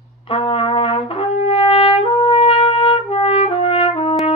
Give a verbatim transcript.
(no speech)